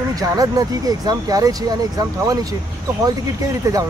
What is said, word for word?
જાણ જ નથી કે એક્ઝામ ક્યારે છે અને એક્ઝામ થવાની છે તો હોલ ટિકિટ કેવી રીતે જાણો?